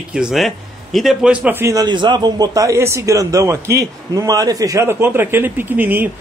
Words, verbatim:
né? E depois, para finalizar, vamos botar esse grandão aqui numa área fechada contra aquele pequenininho.